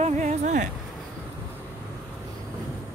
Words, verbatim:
Okay, isn't it?